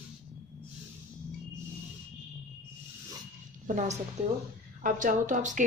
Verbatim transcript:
बना सकते हो। आप चाहो तो आप